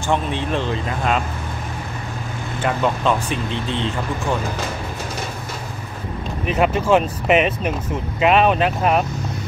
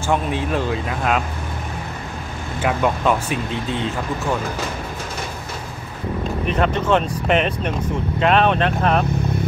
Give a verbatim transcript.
ช่องนี้เลยนะครับการบอกต่อสิ่งดีๆครับทุกคนนี่ครับทุกคน Space หนึ่งศูนย์เก้านะครับ